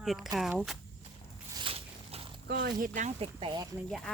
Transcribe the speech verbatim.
เห็ดขาวก็เห็ดนังแตกๆนี่อย่า